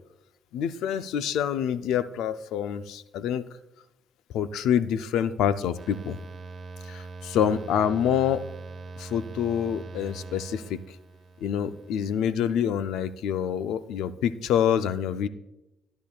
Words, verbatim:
Different social media platforms, I think, portray different parts of people. Some are more photo uh, specific, you know, is majorly on like your your pictures and your video.